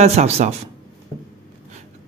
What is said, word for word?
साफ साफ